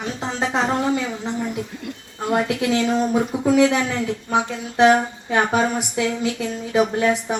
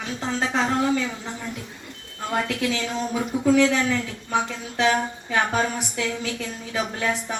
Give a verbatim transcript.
అంత అంధకారంలో మేము ఉన్నామండి. వాటికి నేను మురుక్కునేదాన్ని అండి. మాకెంత వ్యాపారం వస్తే మీకు ఎన్ని డబ్బులు వేస్తాం,